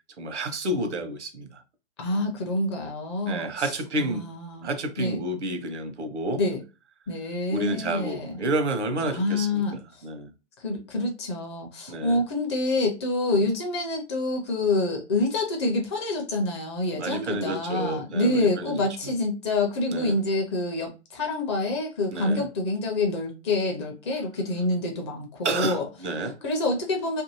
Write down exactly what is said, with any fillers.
정말 학수고대하고 있습니다. 아 네. 그런가요? 하츄핑 아 하츄핑 네. 무비 그냥 보고 네. 우리는 자고 네. 이러면 얼마나 좋겠습니까. 아 네. 그 그렇죠. 어 네. 근데 또 요즘에는 또 그 의자도 되게 편해졌잖아요 많이 편해졌죠. 예전보다. 네. 많이 네. 꼭 마치 편해졌죠. 진짜 그리고 네. 인제 그 옆 사람과의 그 네. 간격도 굉장히 넓게 넓게 이렇게 돼 있는 데도 많고 네. 그래서 어떻게 보면